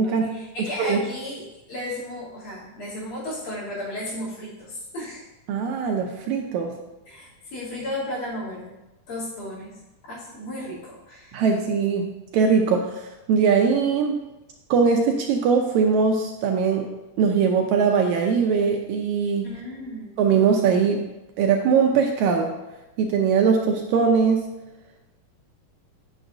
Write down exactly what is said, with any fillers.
Es que aquí le decimos, o sea, le decimos tostones, pero también le decimos fritos. Ah, los fritos. Sí, frito de plátano verde, tostones, así, muy rico. Ay, sí, qué rico. De ahí, con este chico fuimos también, nos llevó para Bayahibe y Mm, comimos ahí, era como un pescado y tenía los tostones.